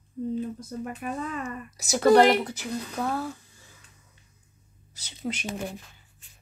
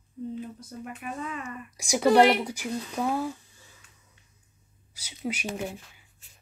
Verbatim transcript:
Nasıl bakalım. Sıkı böyle bu küçüğüm. Submachine gun.